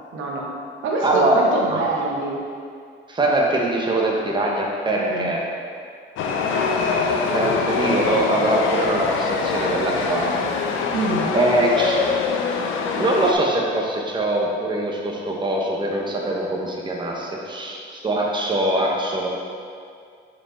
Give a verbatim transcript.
No, no. Ma questo è Allora, molto belli. sai perché ti dicevo del piranha? Mm. Perché per un periodo avevo preso la fissazione della croce. Mm. E c- non lo so se forse c'ho pure io sto, sto coso per non sapere come si chiamasse. Sto arzo, arzo.